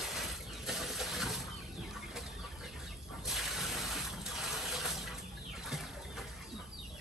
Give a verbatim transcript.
(no speech)